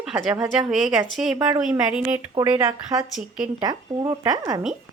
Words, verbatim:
ভাজা ভাজা হয়ে গেছে। এবার ওই ম্যারিনেট করে রাখা চিকেনটা পুরোটা আমি